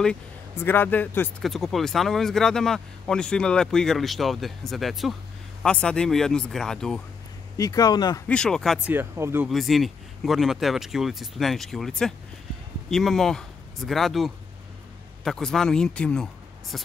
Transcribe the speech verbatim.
zgrade, to jest kad su kupovali stanove u ovim zgradama, oni su imali lepo igralište ovde za decu, a sada imaju jednu zgradu. I kao na više lokacija ovde u blizini Gornje Matejevačke ulice i Studeničke ulice, imamo zgradu takozvanu intimnu, sa